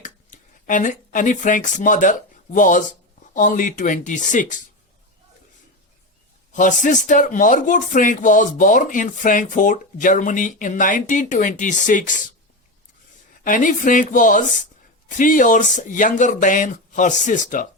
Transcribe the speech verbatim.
Anne Frank's mother was only twenty-six. Her sister Margot Frank was born in Frankfurt, Germany in nineteen twenty-six. Anne Frank was three years younger than her sister.